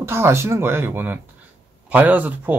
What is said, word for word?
다 아시는 거예요. 이거는 바이어스드 폼